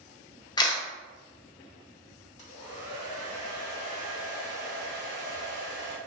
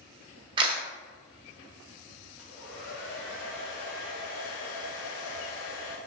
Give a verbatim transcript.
(no speech)